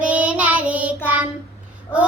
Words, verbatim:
Venarikam.